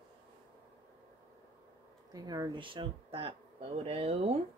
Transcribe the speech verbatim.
I think I already showed that photo.